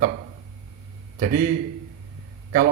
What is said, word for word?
Jadi kalau